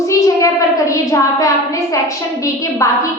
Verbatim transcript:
उसी जगह पर करिए जहाँ पे आपने सेक्शन डी के बाकी